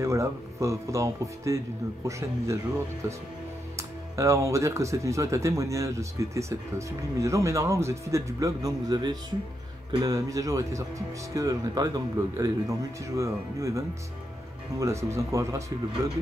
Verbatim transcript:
Et voilà, il faudra en profiter d'une prochaine mise à jour de toute façon. Alors on va dire que cette émission est un témoignage de ce qu'était cette sublime mise à jour, mais normalement vous êtes fidèle du blog, donc vous avez su que la mise à jour était sortie puisque j'en ai parlé dans le blog. Allez, je vais dans multijoueur New Event, donc voilà, ça vous encouragera à suivre le blog.